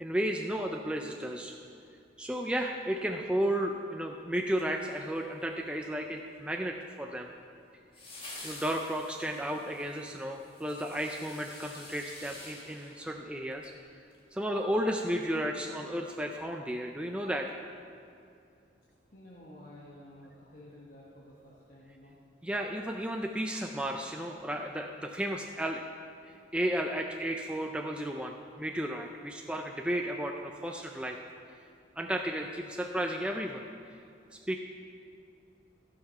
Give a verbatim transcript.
in ways no other places does. So yeah, it can hold you know meteorites. I heard Antarctica is like a magnet for them. You know, dark rocks stand out against the snow, plus the ice movement concentrates them in, in certain areas. Some of the oldest meteorites on Earth were found there. Do you know that? No, I am hearing that for the first time, you know. Yeah, even even the pieces of Mars, you know, ri- the, the famous L, A L H eight four zero zero one meteorite, which sparked a debate about you know, fossil life. Antarctica keeps surprising everyone. Speak